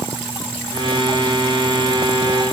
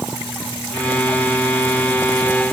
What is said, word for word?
(no speech)